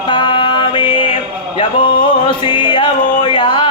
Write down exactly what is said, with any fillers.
Yabo si yabo ya.